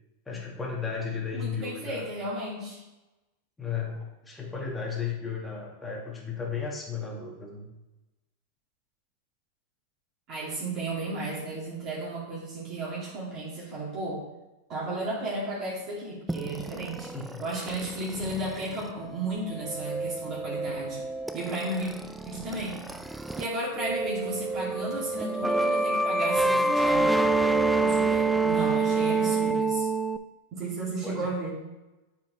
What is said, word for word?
Acho que a qualidade ali da Muito bem H B O e da, feita, realmente. né, acho que a qualidade da H B O e da, da Apple T V tá bem acima das outras, né? Aí eles se empenham bem mais, né? Eles entregam uma coisa assim que realmente compensa. Você fala, pô, tá valendo a pena pagar isso daqui, porque é diferente. Eu acho que a Netflix ainda peca muito nessa questão da qualidade. E o Prime Video também. E agora o Prime Video, você pagando a assinatura, você tem que pagar a assinatura. Não, achei absurdo isso. Não sei se você chegou Pois a é. ver.